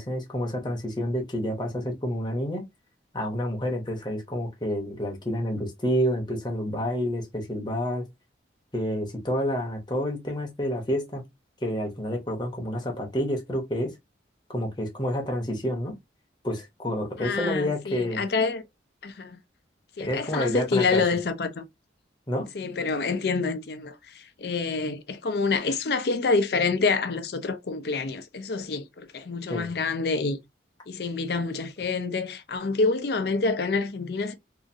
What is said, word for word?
Es como esa transición de que ya pasa a ser como una niña a una mujer, entonces ahí es como que le alquilan el vestido, empiezan los bailes, que si el bar, que si toda la, todo el tema este de la fiesta, que al final le colocan como unas zapatillas, creo que es, como que es como esa transición, ¿no? Pues co- esa es la Ah, idea sí, que, acá, ajá. Sí, acá es eso como no la se idea con la estila lo del canción, zapato. ¿no? Sí, pero entiendo, entiendo. Eh, es como una, es una fiesta diferente a, a los otros cumpleaños, eso sí, porque es mucho más Sí. grande y, y se invita a mucha gente, aunque últimamente acá en Argentina